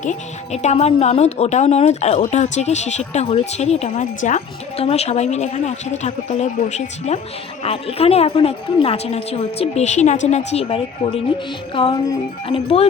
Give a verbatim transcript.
এটা আমার ননদ, ওটাও ননদ, আর ওটা হচ্ছে কি শেষেরটা হলুদ শাড়ি, ওটা আমার যা। তো আমরা সবাই মিলে এখানে একসাথে ঠাকুরতলায় বসেছিলাম। আর এখানে এখন একটু নাচানাচি হচ্ছে, বেশি নাচানাচি এবারে করিনি, কারণ মানে বল